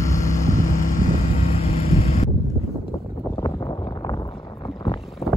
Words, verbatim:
(no speech)